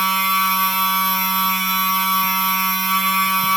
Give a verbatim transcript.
(no speech)